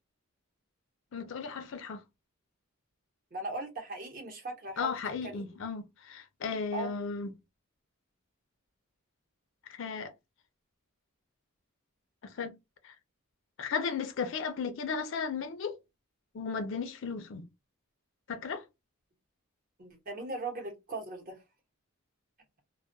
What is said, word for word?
لما تقولي حرف الحاء. ما انا قلت حقيقي مش فاكرة، اه، حاولي افتكري. حقيقي، اه. اه. آه، خ... خد خد النسكافيه قبل كده مثلا مني، وما ادانيش فلوسه. فاكرة؟ ده مين الراجل القذر ده؟